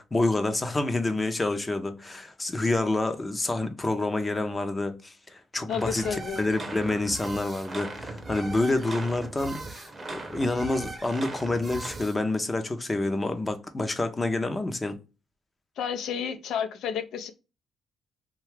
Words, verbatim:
Boyu kadar salam yedirmeye çalışıyordu. Hıyarla sahne programa gelen vardı. Çok Tabii basit tabii. kelimeleri bilemeyen insanlar vardı. Hani böyle durumlardan inanılmaz anlık komediler çıkıyordu. Ben mesela çok seviyordum. Bak başka aklına gelen var mı senin? Sen şeyi Çarkıfelek'te